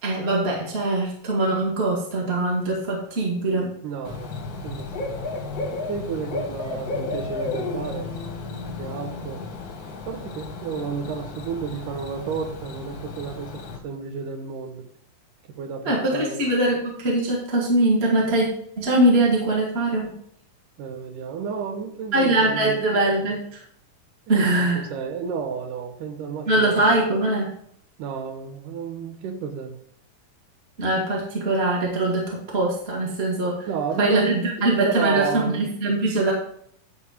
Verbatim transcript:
Eh, vabbè, certo, ma non costa tanto, è fattibile. No, no, quello sì. Sai pure cosa mi piacerebbe fare? Più che altro. A parte che devo valutare a questo punto di fare una torta, non è proprio la cosa più semplice del mondo. Che poi da Beh, potresti portare. vedere qualche ricetta su internet, hai già un'idea di quale fare? Eh, vediamo. No, non penso Fai di la fare. red velvet. Eh, che cos'è? No, no, penso al Non lo massimo. sai com'è? No, non- che cos'è? No, è particolare, te l'ho detto apposta, nel senso, No, fai la red non, velvet, ma in realtà non no, è semplice da...